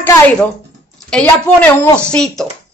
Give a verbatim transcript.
Cairo, ella pone un osito.